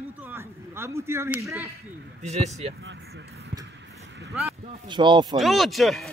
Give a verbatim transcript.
Al mutinamento. Digestia. Ciao Fanny. George!